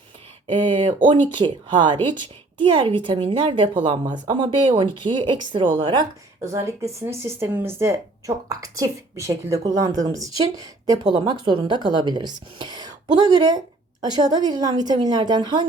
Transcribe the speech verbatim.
on iki hariç diğer vitaminler depolanmaz. Ama B on ikiyi ekstra olarak özellikle sinir sistemimizde çok aktif bir şekilde kullandığımız için depolamak zorunda kalabiliriz. Buna göre aşağıda verilen vitaminlerden hangi